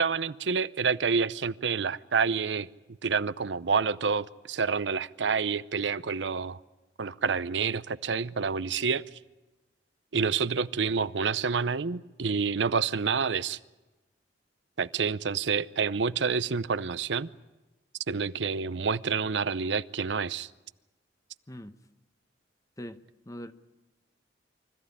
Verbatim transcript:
estaban en Chile era que había gente en las calles tirando como molotov, cerrando las calles, peleando con los, con los carabineros, ¿cachai? Con la policía. Y nosotros estuvimos una semana ahí y no pasó nada de eso, ¿cachai? Entonces hay mucha desinformación, siendo que muestran una realidad que no es. Mm, sí, no,